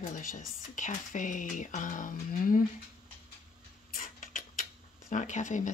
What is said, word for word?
delicious. Cafe, um, it's not Cafe